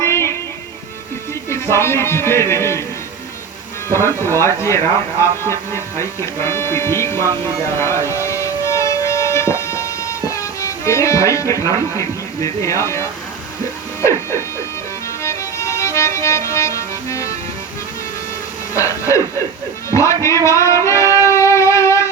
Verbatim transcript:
किसी के सामने झुके नहीं, परंतु आज ये राम आपसे अपने भाई के प्राण की भीख मांगने जा रहा है। तेरे भाई के प्राण की भीख दे दे आप। भगवान